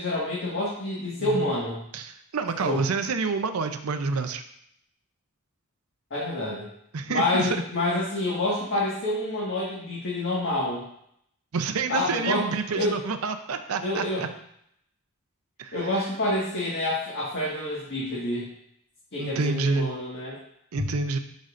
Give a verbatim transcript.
geralmente eu gosto de, de ser humano. Não, mas calma, você seria um humanoide com mais dois braços. É verdade. Mas, mas assim, eu gosto de parecer um humanoide bípede normal. Você ainda ah, seria um bípede normal. Eu, eu, eu gosto de parecer, né, a, a Fernandes bípede. Entendi. Humano, né? Entendi.